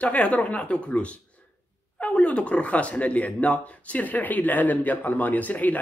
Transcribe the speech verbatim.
حتى غيهضروا حنا نعطيوك فلوس. ولاو دوك الرخاص حنا اللي عندنا، سير حيد العالم ديال المانيا، سير حيد